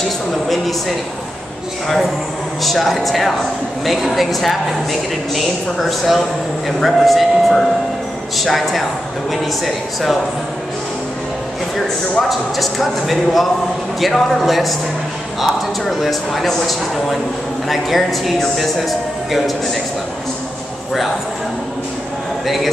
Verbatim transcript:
She's from the Windy City. Alright, Chi-Town, making things happen, making a name for herself and representing for Chi-Town, the Windy City. So if you're if you're watching, just cut the video off, get on her list, opt into her list, find out what she's doing, and I guarantee your business will go to the next level. We're out. Vegas.